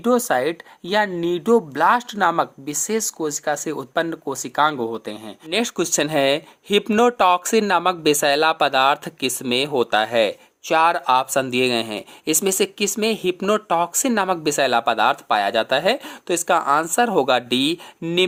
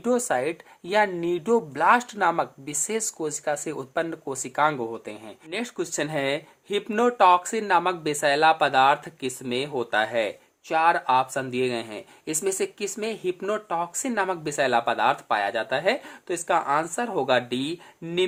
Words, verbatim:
निडोसाइट या निडोब्लास्ट नामक विशेष कोशिका से उत्पन्न कोशिकांग होते हैं। नेक्स्ट क्वेश्चन है, हिप्नोटॉक्सिन नामक विषैला पदार्थ किसमें होता है? चार ऑप्शन दिए गए हैं, इसमें से किसमें हिप्नोटॉक्सिन नामक विषैला पदार्थ पाया जाता है? तो इसका आंसर होगा डी,